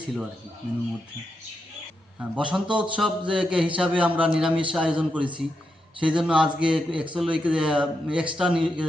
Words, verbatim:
ছিল আর কি মেনুর মধ্যে। হ্যাঁ, বসন্ত উৎসব যে হিসাবে আমরা নিরামিষ আয়োজন করেছি, সেই জন্য আজকে অ্যাকচুয়ালি এক্সট্রা